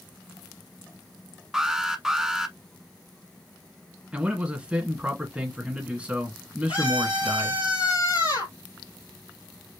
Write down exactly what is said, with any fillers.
And when it was a fit and proper thing for him to do so, Mister Morris died.